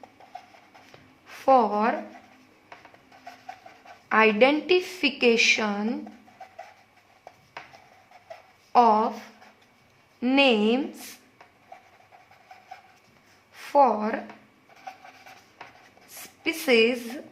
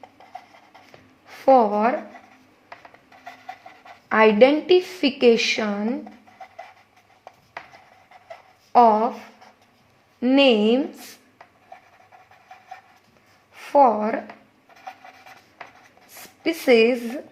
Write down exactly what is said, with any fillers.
for identification of names for species